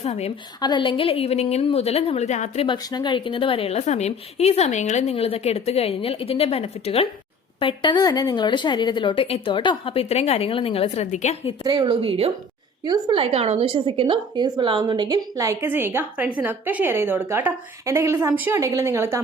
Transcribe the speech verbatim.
സമയം, അതല്ലെങ്കിൽ ഈവനിങ്ങിന് മുതൽ നമ്മൾ രാത്രി ഭക്ഷണം കഴിക്കുന്നത് വരെയുള്ള സമയം, ഈ സമയങ്ങളിൽ നിങ്ങൾ ഇതൊക്കെ എടുത്തു കഴിഞ്ഞാൽ ഇതിന്റെ ബെനിഫിറ്റുകൾ പെട്ടെന്ന് തന്നെ നിങ്ങളുടെ ശരീരത്തിലോട്ട് എത്തും കേട്ടോ. അപ്പൊ ഇത്രയും കാര്യങ്ങൾ നിങ്ങൾ ശ്രദ്ധിക്കുക. ഇത്രയേ ഉള്ളൂ വീഡിയോ. യൂസ്ഫുൾ ആയി കാണുമെന്ന് വിശ്വസിക്കുന്നു. യൂസ്ഫുൾ ആവുന്നുണ്ടെങ്കിൽ ലൈക്ക് ചെയ്യുക, ഫ്രണ്ട്സിനൊക്കെ ഷെയർ ചെയ്ത് കൊടുക്കുക കേട്ടോ. എന്തെങ്കിലും സംശയം ഉണ്ടെങ്കിൽ നിങ്ങൾ